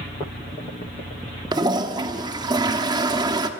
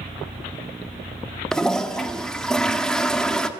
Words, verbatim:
(no speech)